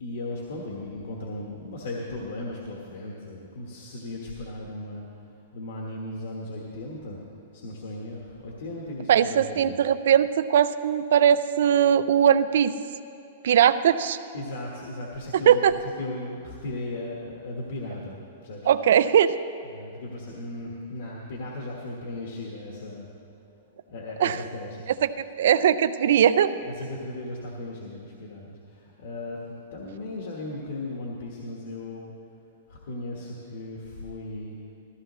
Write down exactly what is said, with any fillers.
E elas, pronto, encontram uma série de problemas pela frente, como se seria de esperar de uma, de uma anime dos anos oitenta, se não estou em erro. oitenta, Pá, isso assim de repente quase que me parece o One Piece. Piratas? Exato, exato. Por isso é que eu, que eu retirei a, a do pirata. Percebes? Ok. Porque eu pensei, hum, não, pirata já foi preenchida essa, essa caixa. Essa, essa categoria. Essa categoria já está preenchida dos piratas. Uh, também já vi um bocadinho de One Piece, mas eu reconheço que fui